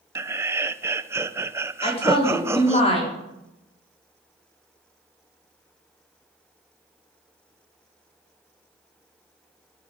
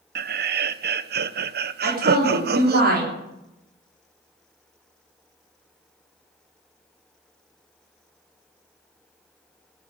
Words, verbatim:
I tell you, you lie.